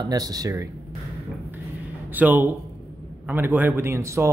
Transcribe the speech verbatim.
necessary. So I'm going to go ahead with the install.